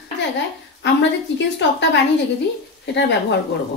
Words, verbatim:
জায়গায় আমরা যে চিকেন স্টকটা বানিয়ে রেখেছি সেটার ব্যবহার করব।